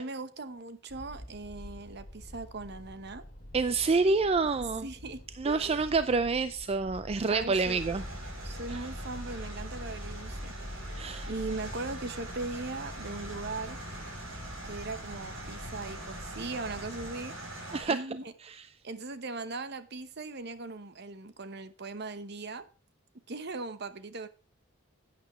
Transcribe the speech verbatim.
Me gusta mucho eh, la pizza con ananá. ¿En serio? Sí. No, yo nunca probé eso. Es re Ay, polémico. Soy, soy muy fan porque me encanta lo agridulce. Y me acuerdo que yo pedía de un lugar que era como pizza y cocía, una cosa así. Entonces te mandaban la pizza y venía con, un, el, con el poema del día, que era como un papelito